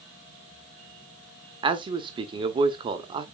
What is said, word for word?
As he was speaking, a voice called, "Ah,